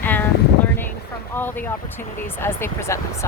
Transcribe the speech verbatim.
and learning from all the opportunities as they present themselves.